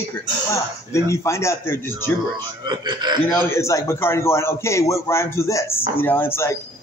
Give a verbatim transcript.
Wow. Then you find out they're just gibberish. You know, it's like McCartney going, okay, what rhymes with this? You know, it's like,